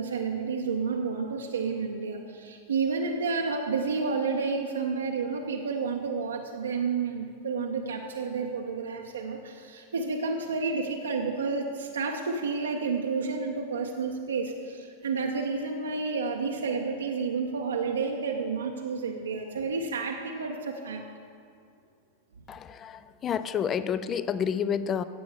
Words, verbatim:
celebrities do not want to stay in India. Even if they are busy holidaying somewhere, you know, people want to watch them and people want to capture their photographs and all. It becomes very difficult because it starts to feel like intrusion into personal space. And that's the reason why uh, these celebrities, even for holidaying, they do not choose India. It's a very sad thing, but it's a fact. Yeah, true. I totally agree with uh,